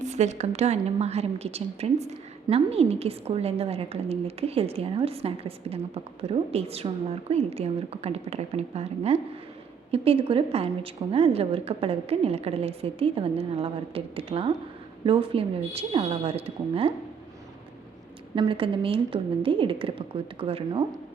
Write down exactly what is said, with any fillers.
Welcome to அன்னம்மாஹரம் kitchen friends. நம்ம இன்றைக்கி ஸ்கூல்லேருந்து வர குழந்தைங்களுக்கு ஹெல்த்தியான ஒரு ஸ்நாக் ரெசிபி தாங்க பார்க்க போகிறோம். டேஸ்ட்டும் நல்லாயிருக்கும், ஹெல்த்தியாகவும் இருக்கும். கண்டிப்பாக ட்ரை பண்ணி பாருங்கள். இப்போ இதுக்கு ஒரு பேன் வச்சுக்கோங்க. அதில் ஒரு கப் அளவுக்கு நிலக்கடலை சேர்த்து இதை வந்து நல்லா வறுத்து எடுத்துக்கலாம். லோ ஃப்ளேமில் வச்சு நல்லா வறுத்துக்கோங்க. நம்மளுக்கு அந்த மேல் தோல் வந்து எடுக்கிற பக்குவத்துக்கு வரணும்.